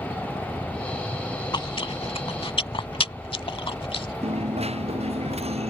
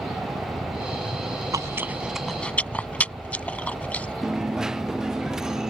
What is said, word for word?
(no speech)